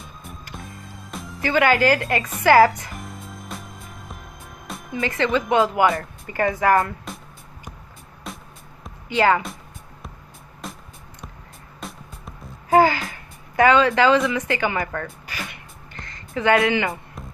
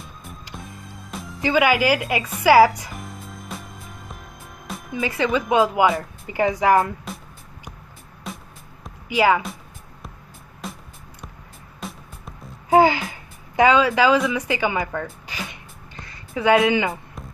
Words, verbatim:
do what I did, except mix it with boiled water, because um yeah that, that was a mistake on my part, because I didn't know.